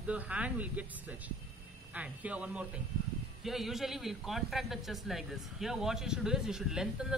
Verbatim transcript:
the hand will get stretched. And here one more thing. Here usually we'll contract the chest like this. Here what you should do is you should lengthen the